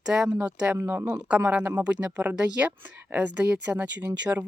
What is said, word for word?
темно, темно. Ну, камера, мабуть, не передає. Здається, наче він червоний.